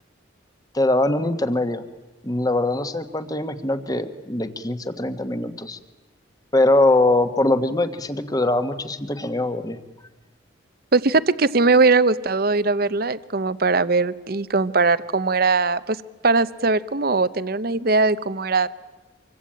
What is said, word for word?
Te daban un intermedio. La verdad no sé cuánto, yo imagino que de quince o treinta minutos. Pero por lo mismo de que siento que duraba mucho, siento que me iba a aburrir. Pues fíjate que sí me hubiera gustado ir a verla, eh, como para ver y comparar cómo era, pues para saber cómo tener una idea de cómo era